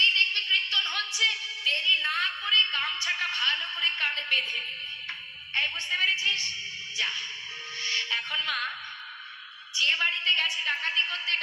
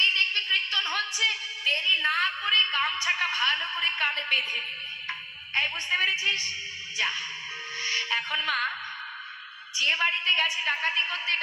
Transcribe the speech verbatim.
এই দেখবে কীর্তন হচ্ছে, দেরি না করে গামছাটা ভালো করে কানে বেঁধে নেবে। এই বুঝতে পেরেছিস? যা। এখন মা যে বাড়িতে গেছে ডাকাতি করতে